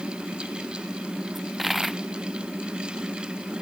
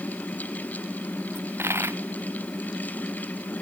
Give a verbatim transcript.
(no speech)